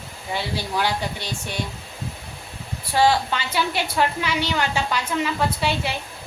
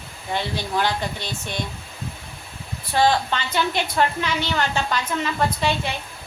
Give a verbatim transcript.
રવિબેન મોડા કતરી છે. છ પાંચમ કે છઠના નહીં વાતા પાંચમના પચકાઈ જાય.